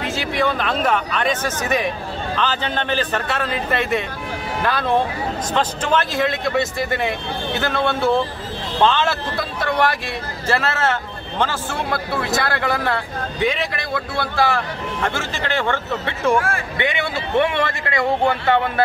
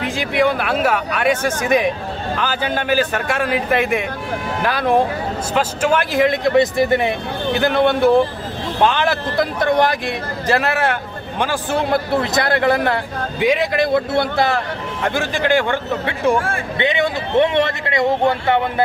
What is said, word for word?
ಬಿಜೆಪಿಯ ಒಂದು ಅಂಗ ಆರ್ ಎಸ್ ಎಸ್ ಇದೆ, ಆ ಅಜೆಂಡಾ ಮೇಲೆ ಸರ್ಕಾರ ನೀಡ್ತಾ ಇದೆ. ನಾನು ಸ್ಪಷ್ಟವಾಗಿ ಹೇಳಲಿಕ್ಕೆ ಬಯಸ್ತಾ ಇದ್ದೇನೆ, ಇದನ್ನು ಒಂದು ಬಹಳ ಕುತಂತ್ರವಾಗಿ ಜನರ ಮನಸ್ಸು ಮತ್ತು ವಿಚಾರಗಳನ್ನು ಬೇರೆ ಕಡೆ ಒಡ್ಡುವಂಥ, ಅಭಿವೃದ್ಧಿ ಕಡೆ ಹೊರತು ಬಿಟ್ಟು ಬೇರೆ ಒಂದು ಕೋಮುವಾದಿ ಕಡೆ ಹೋಗುವಂಥ ಒಂದು